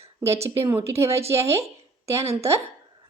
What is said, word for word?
गॅसची फ्लेम मोठी ठेवायची आहे. त्यानंतर